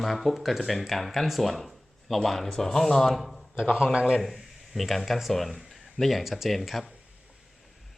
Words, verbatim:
มาปุ๊บก็จะเป็นการกั้นส่วนระหว่างในส่วนห้องนอนแล้วก็ห้องนั่งเล่นมีการกั้นส่วนได้อย่างชัดเจนครับ